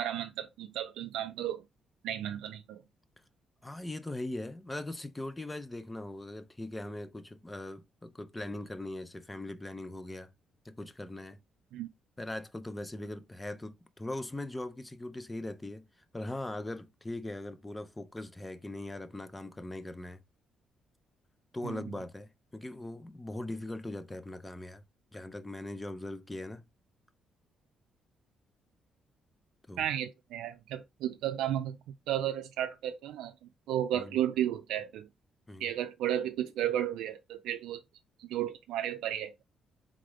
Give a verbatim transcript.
तुम्हारा मन तब तब तुम काम करो, नहीं मन तो नहीं करो। हाँ ये तो है ही है, मतलब तो सिक्योरिटी वाइज देखना होगा अगर ठीक है हमें कुछ अ, कोई प्लानिंग करनी है, जैसे फैमिली प्लानिंग हो गया या कुछ करना है। हम्म। पर आजकल तो वैसे भी अगर है तो थोड़ा उसमें जॉब की सिक्योरिटी सही रहती है। पर हाँ अगर ठीक है, अगर पूरा फोकस्ड है कि नहीं यार अपना काम करना ही करना है, तो अलग हम्म। बात है, क्योंकि वो बहुत डिफिकल्ट हो जाता है अपना काम यार, जहाँ तक मैंने जो ऑब्जर्व किया है ना। तो हाँ ये तो है यार, मतलब खुद का काम अगर खुद का अगर स्टार्ट करते हो ना तो हम्म वर्कलोड भी होता है फिर, कि हम्म। अगर थोड़ा भी कुछ गड़बड़ हुई है तो फिर वो लोड तो तुम्हारे ऊपर ही है।